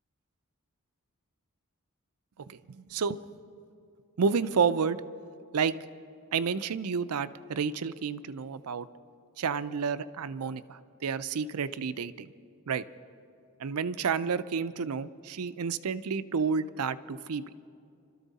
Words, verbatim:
Okay. So moving forward, like I mentioned you that Rachel came to know about Chandler and Monica. They are secretly dating, right? And when Chandler came to know, she instantly told that to Phoebe.